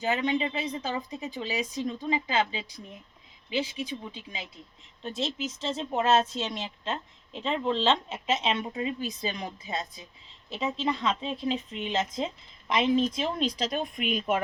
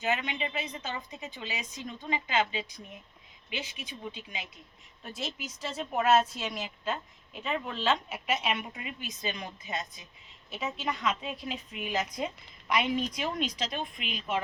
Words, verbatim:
জয়রাম এন্টারপ্রাইজের তরফ থেকে চলে এসেছি নতুন একটা আপডেট নিয়ে, বেশ কিছু বুটিক নাইটি। তো যেই পিসটা যে পরা আছি আমি একটা, এটার বললাম একটা এমব্রয়ডারি পিসের মধ্যে আছে। এটা কিনা হাতে এখানে ফ্রিল আছে, পায়ের নিচেও নিচটাতেও ফ্রিল করা